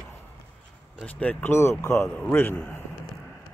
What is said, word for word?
That's that club car, the original.